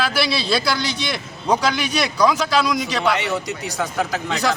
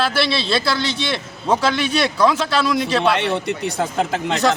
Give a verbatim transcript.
देंगे, ये कर लीजिए, वो कर लीजिए, कौन सा कानून इनके पास होती थी सत्तर तक